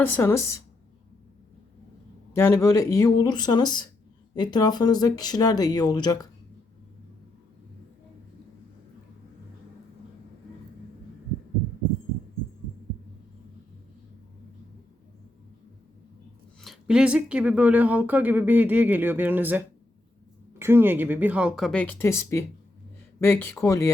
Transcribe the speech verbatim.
Sanız, yani böyle iyi olursanız etrafınızdaki kişiler de iyi olacak. Bilezik gibi, böyle halka gibi bir hediye geliyor birinize. Künye gibi bir halka, belki tesbih, belki kolye.